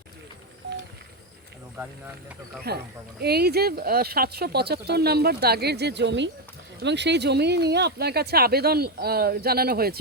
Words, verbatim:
এই যে সাতশো পঁচাত্তর নম্বর দাগের যে জমি এবং সেই জমি নিয়ে আপনার কাছে আবেদন জানানো হয়েছে।